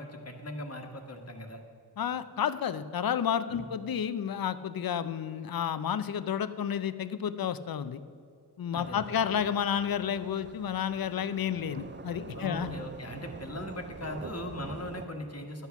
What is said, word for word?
కొంచెం కఠినంగా మారిపోతూ ఉంటాం గదా! ఆ! కాదు, కాదు. తరాలు మారుతున్న కొద్దీ మ ఆహ్, కొద్దిగా హ్మ్, ఆ మానసిక దృఢత్వం అనేది తగ్గిపోతా వస్తా ఉంది. మా అదే అదే. తాతగారిలాగా మా నాన్నగారు లేకపోవచ్చు. మా నాన్నగారిలాగా నేను లేను. అది. ఓకే. ఓకే. అంటే పిల్లల్ని బట్టి కాదు మనలోనే కొన్ని చేంజెస్